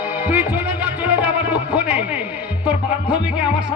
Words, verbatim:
তুই চলে যা চলে যা, আমার দুঃখ নেই। তোর বান্ধবীকে আমার